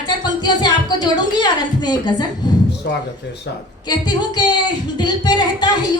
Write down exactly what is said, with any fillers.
चार पंक्तियों से आपको जोड़ूंगी और अंत में एक गजल। स्वागत है साथ। कहती हूँ कि दिल पे रहता है